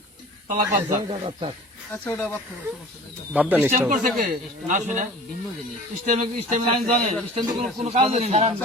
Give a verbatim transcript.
তালাক বাচ্চা আচ্ছা ওটা বাচ্চা বাদ দেন স্টেম করছে কে না শুনে ভিন্ন জিনিস স্টেম স্টেম লাইন জানে স্টেম তো কোনো কোনো কাজ নেই